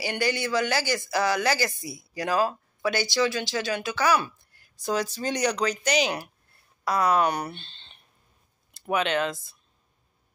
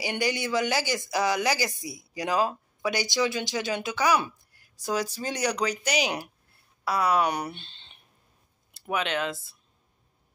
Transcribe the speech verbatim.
and they leave a legacy, uh, legacy, you know, for their children, children to come. So it's really a great thing. Um, what else?